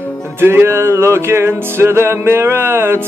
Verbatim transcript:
Do you look into the mirror